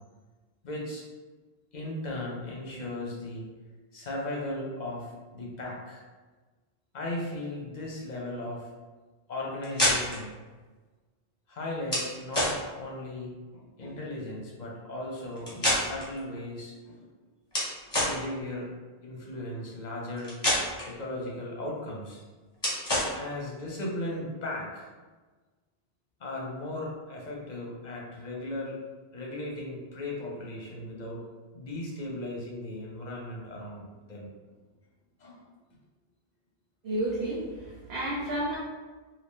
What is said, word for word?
which in turn ensures the survival of the pack. I feel this level of organization highlights not only intelligence but also the subtle ways behavior influence larger ecological outcomes. As disciplined pack are more effective at regular regulating prey population without destabilizing the environment around them. Absolutely. And from